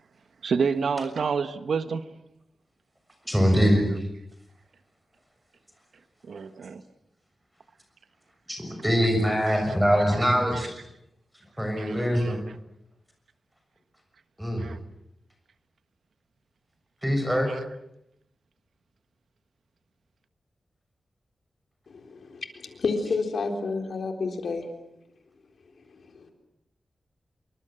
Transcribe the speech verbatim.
So there's knowledge, knowledge, wisdom? Sure indeed. Okay. True indeed, man. Knowledge, knowledge. Praying wisdom. Mm. Peace, Earth. Peace to the cipher. How y'all be today?